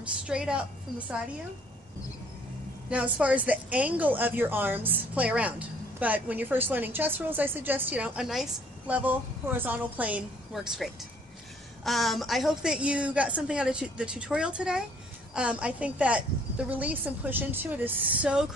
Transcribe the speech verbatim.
straight out from the side of you. Now, as far as the angle of your arms, play around. But when you're first learning chess rules, I suggest, you know, a nice, level, horizontal plane works great. Um, I hope that you got something out of tu the tutorial today. Um, I think that the release and push into it is so